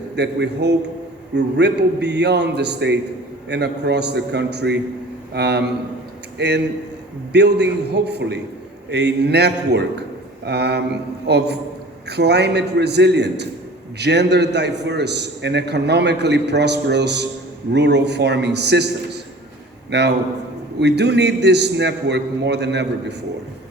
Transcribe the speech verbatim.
that we hope will ripple beyond the state and across the country, um, and building, hopefully, a network um, of climate resilient, gender diverse, and economically prosperous rural farming systems. Now, we do need this network more than ever before.